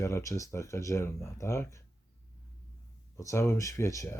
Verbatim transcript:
wiara czysta, taka dzielna, tak? Po całym świecie.